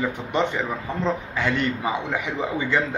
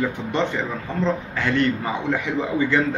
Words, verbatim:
اللي في الدار في الوان حمراء اهاليم معقوله حلوه قوي جامده.